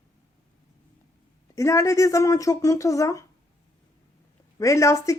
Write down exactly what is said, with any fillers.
İlerlediği zaman çok muntazam ve lastik